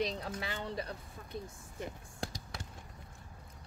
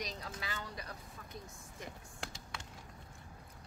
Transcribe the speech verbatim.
A mound of fucking sticks.